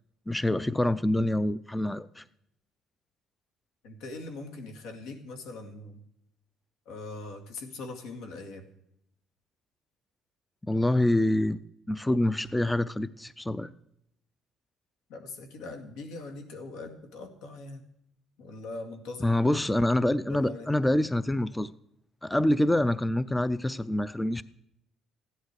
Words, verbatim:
مش هيبقى في كرم في الدنيا وحالنا هيقف. انت ايه اللي ممكن يخليك مثلا آه تسيب صلاة في يوم من الايام؟ والله المفروض ما فيش اي حاجه تخليك تسيب صلاه. لا بس اكيد قاعد بيجي عليك اوقات بتقطع يعني، ولا آه منتظم بص، انا انا بقالي انا بقى عليه. انا بقالي سنتين ملتزم. قبل كده انا كان ممكن عادي كسل ما يخلينيش.